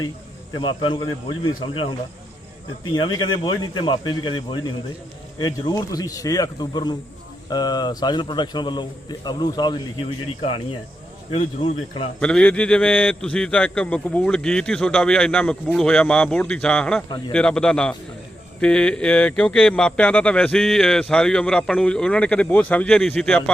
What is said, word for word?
ਤੇ ਮਾਪਿਆਂ ਨੂੰ ਕਦੇ ਬੋਝ ਵੀ ਨਹੀਂ ਸਮਝਣਾ ਹੁੰਦਾ ਤੇ ਧੀਆਂ ਵੀ ਕਦੇ ਬੋਝ ਨਹੀਂ ਤੇ ਮਾਪੇ ਵੀ ਕਦੇ ਬੋਝ ਨਹੀਂ ਹੁੰਦੇ। ਇਹ ਜ਼ਰੂਰ ਤੁਸੀਂ ਛੇ ਅਕਤੂਬਰ ਨੂੰ ਸਾਜਨ ਪ੍ਰੋਡਕਸ਼ਨ ਵੱਲੋਂ ਤੇ ਅਬਲੂ ਸਾਹਿਬ ਦੀ ਲਿਖੀ ਹੋਈ ਜਿਹੜੀ ਕਹਾਣੀ ਹੈ ਇਹਨੂੰ ਜ਼ਰੂਰ ਵੇਖਣਾ। ਬਲਵੀਰ ਜੀ, ਜਿਵੇਂ ਤੁਸੀਂ ਤਾਂ ਇੱਕ ਮਕਬੂਲ ਗੀਤ ਹੀ ਤੁਹਾਡਾ ਵੀ ਇੰਨਾ ਮਕਬੂਲ ਹੋਇਆ, ਮਾਂ ਬੋੜ ਦੀ ਛਾਂ, ਹੈ ਨਾ, ਤੇ ਰੱਬ ਦਾ ਨਾਂ, ਤੇ ਕਿਉਂਕਿ ਮਾਪਿਆਂ ਦਾ ਤਾਂ ਵੈਸੇ ਹੀ ਸਾਰੀ ਉਮਰ ਆਪਾਂ ਨੂੰ ਉਹਨਾਂ ਨੇ ਕਦੇ ਬੋਝ ਸਮਝਿਆ ਨਹੀਂ ਸੀ ਤੇ ਆਪਾਂ